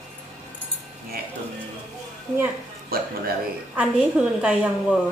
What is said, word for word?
แงะจนเนี่ยเปิดหมดเลยอันนี้คืนไกยังเวอร์